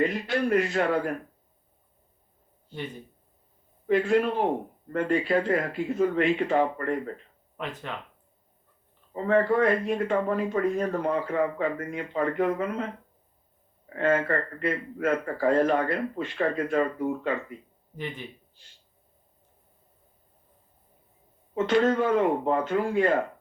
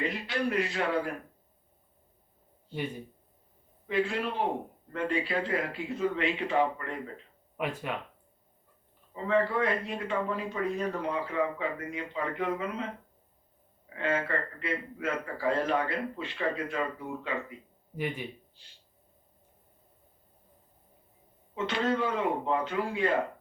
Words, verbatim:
ਵੇਲੇ ਮੇਰੀ ਸਾਰਾ ਦਿਨ ਜੀ ਜੀ ਇੱਕ ਦਿਨ ਉਹ ਮੈਂ ਦੇਖਿਆ ਤੇ ਹਕੀਕਤ ਵਹੀ ਕਿਤਾਬ ਪੜ੍ਹੇ ਬੈਠਾ। ਅੱਛਾ ਉਹ ਮੈਂ ਕਿਹਾ ਇਹ ਜਿਹੀਆਂ ਕਿਤਾਬਾਂ ਨਹੀਂ ਪੜ੍ਹੀਆਂ, ਦਿਮਾਗ ਖਰਾਬ ਕਰ ਦਿੰਦੀਆਂ। ਪੜ੍ਹ ਕੇ ਉਹਦੇ ਕੋਲ ਮੈਂ ਐਂ ਕਰਕੇ ਧੱਕਾ ਜਿਹਾ ਲਾ ਕੇ ਨਾ ਪੁਸ਼ ਕਰਕੇ ਦੂਰ ਕਰਤੀ ਜੀ ਜੀ। ਉਹ ਥੋੜੀ ਵਾਰ ਉਹ ਬਾਥਰੂਮ ਗਿਆ